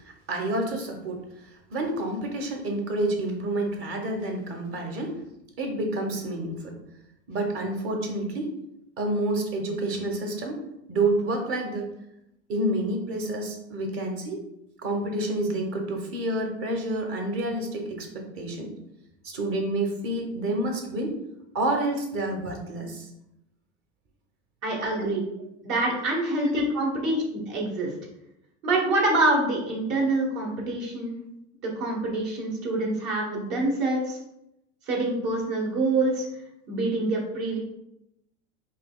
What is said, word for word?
I also support when competition encourage improvement rather than comparison, it becomes meaningful. But unfortunately, a most educational system don't work like that. In many places, we can see competition is linked to fear, pressure, unrealistic expectation. Student may feel they must win or else they are worthless. I agree that unhealthy competition exists. But what about the internal competition? The competition students have with themselves, setting personal goals, beating their